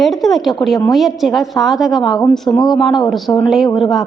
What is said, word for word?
எடுத்து வைக்கக்கூடிய முயற்சிகள் சாதகமாகவும் சுமூகமான ஒரு சூழ்நிலையை உருவாக்கும்.